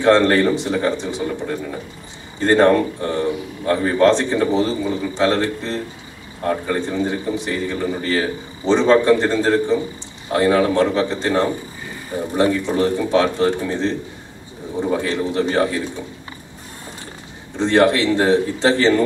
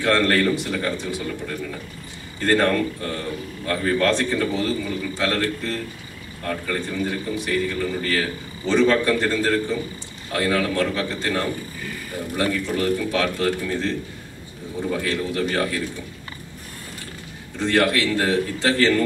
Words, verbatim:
காலையிலும் சில கருத்துக்கள் சொல்லப்படுகின்றன. இதை நாம் ஆகவே வாசிக்கின்ற போது உங்களுக்கு பலருக்கு ஆட்களை தெரிந்திருக்கும், செய்திகளினுடைய ஒரு பக்கம் தெரிந்திருக்கும். அதனால மறுபக்கத்தை நாம் விளங்கிக் கொள்வதற்கும் பார்ப்பதற்கும் இது ஒரு வகையில் உதவியாக இருக்கும். இறுதியாக இந்த இத்தகைய